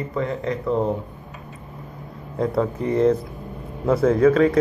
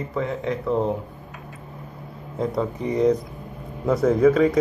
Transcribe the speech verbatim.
Y pues esto, esto aquí es, no sé, yo creí que